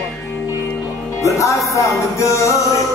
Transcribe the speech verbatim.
But I found a girl